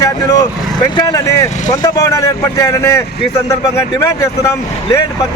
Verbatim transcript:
ఖ్యాతులు పెంచాలని, సొంత భవనాలు ఏర్పాటు చేయాలని ఈ సందర్భంగా డిమాండ్ చేస్తున్నాం. లేని